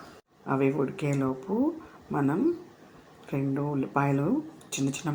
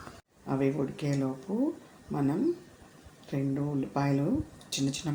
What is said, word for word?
అవి ఉడికేలోపు మనం రెండు ఉల్లిపాయలు చిన్న చిన్న